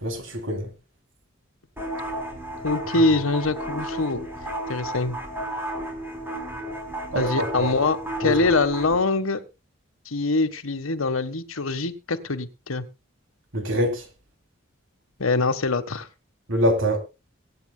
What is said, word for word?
Bien sûr que tu le connais. Ok, Jean-Jacques Rousseau. Intéressant. Vas-y, à moi. Quelle est la langue qui est utilisée dans la liturgie catholique? Le grec, Mais non, c'est l'autre. le latin.